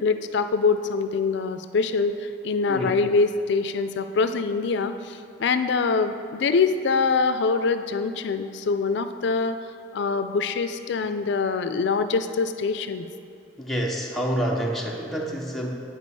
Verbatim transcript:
Let's talk about something uh, special in uh, Mm. railway stations across the India. And uh, there is the Howrah Junction, so one of the uh, busiest and uh, largest stations. Yes, Howrah Junction. That is a